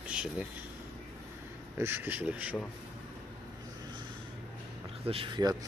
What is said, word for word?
kişilik. üç kişilik şu. Arkadaş fiyat